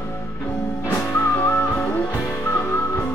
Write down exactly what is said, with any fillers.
(no speech)